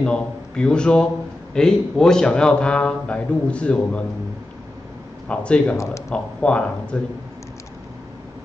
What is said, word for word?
哦，比如说，哎，我想要它来录制我们，好这个好了，好画廊这里。